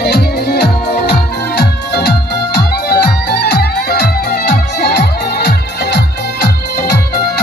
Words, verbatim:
(no speech)